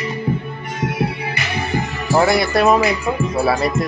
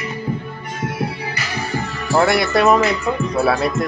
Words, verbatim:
Ahora en este momento solamente